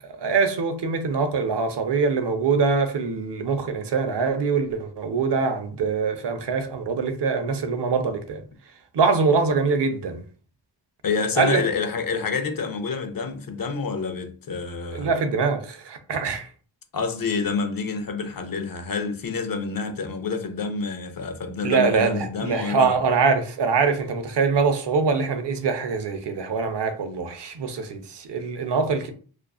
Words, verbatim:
قاسوا كمية النواقل العصبية اللي موجودة في المخ الإنسان العادي واللي موجودة عند في أمخاخ أمراض الاكتئاب، الناس اللي هم مرضى الاكتئاب. لاحظوا ملاحظة جميلة جدا. هي قال ثانية ال- لك الح- الحاجات دي بتبقى موجودة من الدم في الدم ولا بت لا، في الدماغ. قصدي لما بنيجي نحب نحللها، هل في نسبة منها بتبقى موجودة في الدم ف- فبنقدر لا ناخدها لا من لا الدم لا، آه، ولا؟ انا عارف انا عارف انت متخيل مدى الصعوبه اللي احنا بنقيس بيها حاجه زي كده، وانا معاك والله. بص يا سيدي، ال- النواقل